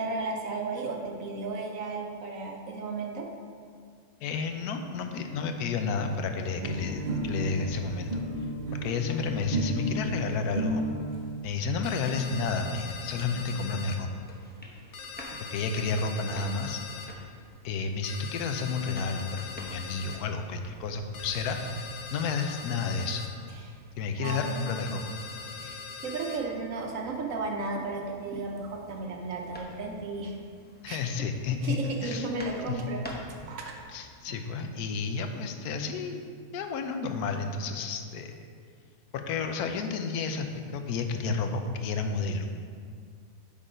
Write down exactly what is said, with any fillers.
hace algo ahí o te pidió ella algo para ese momento? Eh, no, no, no me pidió nada para que le, que le, que le dé en ese momento. Porque ella siempre me decía, si me quieres regalar algo, me dice, no me regales nada, me dice, solamente cómprame ropa. Porque ella quería ropa nada más. Eh, me dice, tú quieres hacerme un regalo, o algo, cualquier cosa, pulsera, no me des nada de eso. Si me quieres dar, cómprame ropa. Yo creo que no, o sea, no faltaba nada para que te diga, mejor dame la plata de frente y... sí. Y yo me lo compro. Sí, pues, y ya pues, este, así, ya bueno, normal, entonces, este... Porque, o sea, yo entendía ese aspecto que ella quería ropa porque ella era modelo.